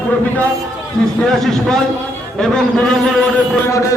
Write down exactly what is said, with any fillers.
প্রপিতা শ্রী শ্রেয়াশিস পাল এবং দু নম্বর ওয়ার্ডের পরিষদের